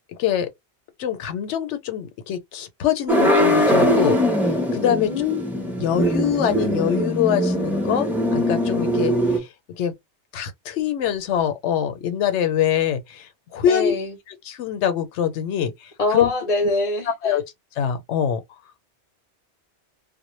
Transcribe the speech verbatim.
이렇게 좀 감정도 좀 이렇게 깊어지는 느낌도 들고 그다음에 좀 여유 아닌 여유로워지는 거? 아 그러니까 좀 이렇게 이렇게 탁 트이면서 어 옛날에 왜 호랑이를 네. 키운다고 그러더니 그런 아 네네. 봐요 진짜. 어.